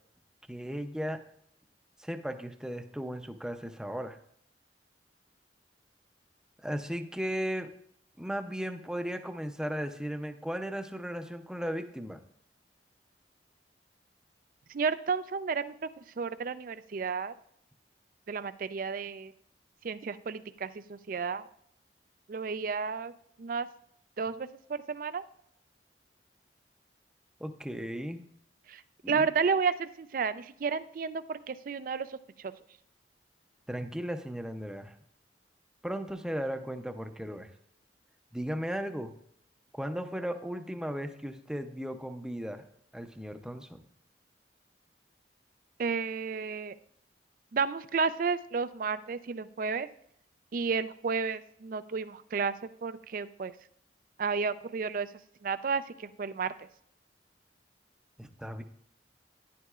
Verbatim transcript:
Que ella sepa que usted estuvo en su casa a esa hora. Así que más bien podría comenzar a decirme cuál era su relación con la víctima. Señor Thompson era mi profesor de la universidad, de la materia de Ciencias Políticas y Sociedad. Lo veía unas dos veces por semana. Ok. La Y verdad le voy a ser sincera, ni siquiera entiendo por qué soy uno de los sospechosos. tranquila, señora Andrea. Pronto se dará cuenta por qué lo es. Dígame algo. ¿Cuándo fue la última vez que usted vio con vida al señor Thompson? Eh, Damos clases los martes y los jueves y el jueves no tuvimos clase porque pues había ocurrido lo de ese asesinato, así que fue el martes. Está bien.